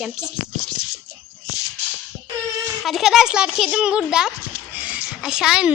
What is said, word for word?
Arkadaşlar kedim burada. Aşağı in.